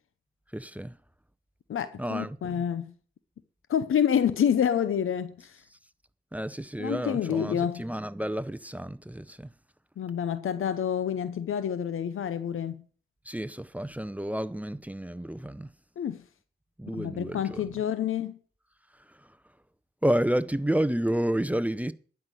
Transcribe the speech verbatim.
Sì, sì. Beh, No, comunque complimenti devo dire. eh, sì, sì, Non ti io c'ho una invidio. settimana bella frizzante, sì, sì. Vabbè, ma ti ha dato quindi antibiotico, te lo devi fare pure? Sì, sto facendo Augmentin e Brufen, Mm. due Vabbè, per due al quanti giorno. giorni? Poi l'antibiotico, i soliti